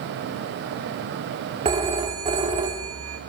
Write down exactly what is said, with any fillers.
(no speech)